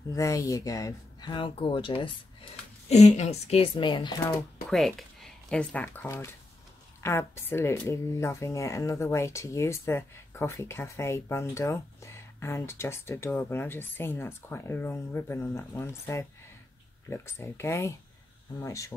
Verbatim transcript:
There you go. How gorgeous. Excuse me, and how quick is that card. Absolutely loving it. Another way to use the Coffee Cafe bundle, and just adorable. I've just seen that's quite a long ribbon on that one, so looks okay. I might shorten